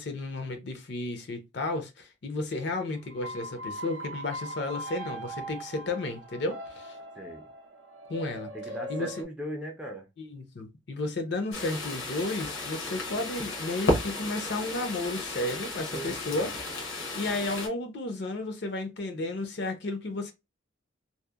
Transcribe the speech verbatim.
você num momento difícil e tal, e você realmente gosta dessa pessoa, porque não basta só ela ser, não. Você tem que ser também, entendeu? Sei. Com ela. Tem que dar E certo você. os dois, né, cara? Isso. E você dando certo os dois, você pode meio que começar um namoro sério com essa pessoa. E aí, ao longo dos anos, você vai entendendo se é aquilo que você